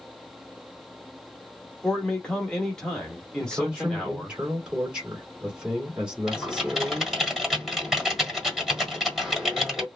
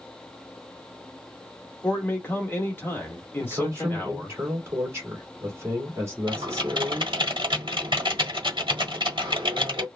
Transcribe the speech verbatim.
Or it may come any time in such an hour. Eternal torture, a thing as necessary